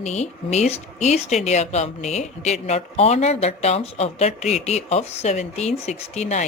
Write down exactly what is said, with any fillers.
East East India Company did not honor the terms of the Treaty of seventeen sixty-nine.